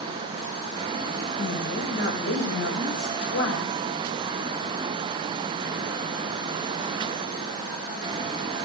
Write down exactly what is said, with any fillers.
May not be announced. Why?